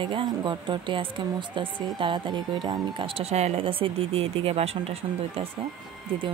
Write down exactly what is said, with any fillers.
ঘরটটি আজকে মুছতেছি তাড়াতাড়ি করে আমি কাজটা সারা লাগাছি। দিদি এদিকে বাসন টাসন ধুইতেছে। দিদি